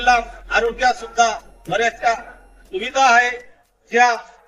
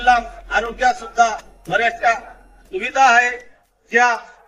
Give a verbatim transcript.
आरोग्यात सुद्धा बऱ्याचशा सुविधा आहे ज्या